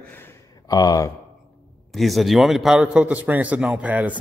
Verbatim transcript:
Uh, he said, do you want me to powder coat the spring? I said, no, Pat, it's